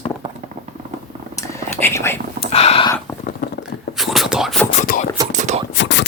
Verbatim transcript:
Anyway, uh, food for thought, food for thought, food for thought, food for